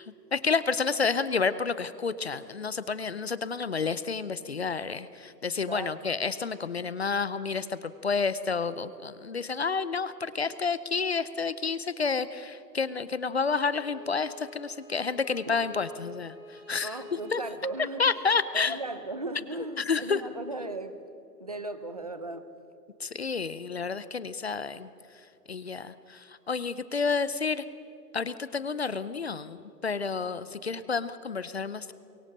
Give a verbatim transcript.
Es que las personas se dejan llevar por lo que escuchan, no se ponen, no se toman la molestia de investigar, ¿eh? Decir, bueno, que esto me conviene más, o mira esta propuesta, o, o- dicen, ay, no, es porque este de aquí, este de aquí dice que, que, no- que nos va a bajar los impuestos, que no sé qué, gente que ni paga impuestos, o sea. Ah, exacto, exacto. Es una cosa de, de locos, de verdad. Sí, la verdad es que ni saben. Y ya. Oye, ¿qué te iba a decir? Ahorita tengo una reunión, pero si quieres podemos conversar más